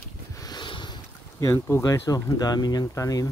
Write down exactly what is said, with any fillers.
Yan po guys, oh, ang dami niyang tanim.